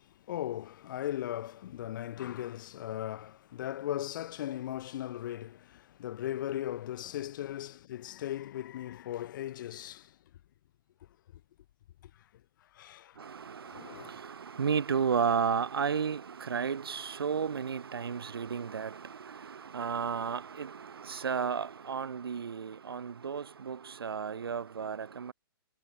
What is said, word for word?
Oh, I love The Nightingales. Uh, that was such an emotional read. The bravery of the sisters, it stayed with me for ages. Me too. Uh, I cried so many times reading that. Uh, it's uh, on the on those books uh, you have uh, recommended.